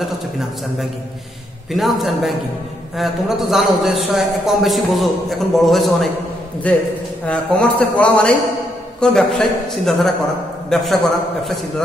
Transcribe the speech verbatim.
এটা হচ্ছে finance and banking. Finance and banking তোমরা তো জানো যে কম বেশি বোঝো, এখন বড় হয়েছে অনেক, যে কমার্সে পড়া মানেই কোনো ব্যবসায়িক চিন্তাধারা করা, ব্যবসা করা, ব্যবসায় চিন্তাধারা